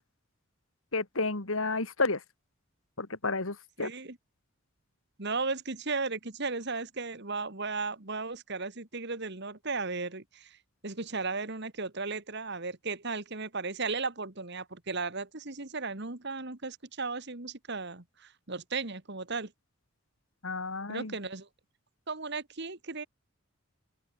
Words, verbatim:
que tenga historias, porque para eso ya. Sí. No, pues qué chévere, qué chévere. ¿Sabes qué? Voy a, voy a, voy a buscar así Tigres del Norte, a ver, escuchar a ver una que otra letra, a ver qué tal, qué me parece. Dale la oportunidad, porque la verdad te soy sincera, nunca, nunca he escuchado así música norteña como tal. Creo Ay, que no es común aquí, creo.